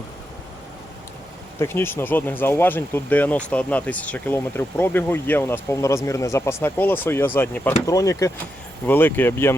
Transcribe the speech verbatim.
Технічно жодних зауважень, тут дев'яносто одна тисяча кілометрів пробігу, є у нас повнорозмірне запасне колесо, є задні парктроніки, великий об'єм